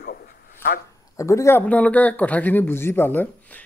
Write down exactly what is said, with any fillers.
হ'ব। গতিকে আপোনালোকে কথাখিনি বুজি পালে।